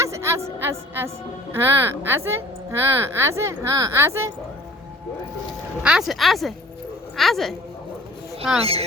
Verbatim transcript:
Hace, hace, hace, hace. Ajá, hace, ajá, hace, ajá, hace. Hace, hace, hace. Ah.